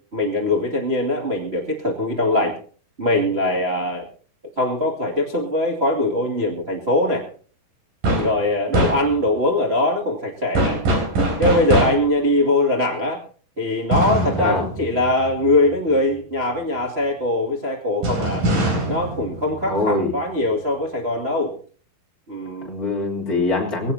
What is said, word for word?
mình gần gũi với thiên nhiên á, mình được hít thở không khí trong lành, mình lại à, không có phải tiếp xúc với khói bụi ô nhiễm của thành phố này, rồi đồ ăn đồ uống ở đó nó cũng sạch sẽ. Chứ bây giờ anh đi vô Đà Nẵng á thì nó thật ra chỉ là người với người, nhà với nhà, xe cộ với xe cộ không à, nó cũng không khác hẳn quá nhiều so với Sài Gòn đâu. Ừ. Thì anh chẳng